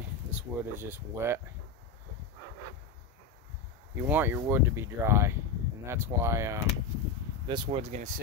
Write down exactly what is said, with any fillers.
This wood is just wet. You want your wood to be dry, and that's why um, this wood's going to sit